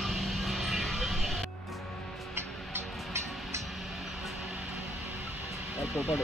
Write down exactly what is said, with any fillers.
Popaɗu